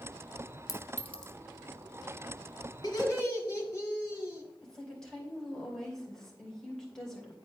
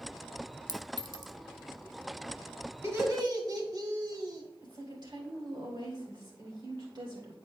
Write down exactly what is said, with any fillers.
It's like a tiny little oasis in a huge desert of